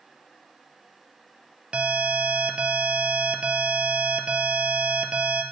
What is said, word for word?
(no speech)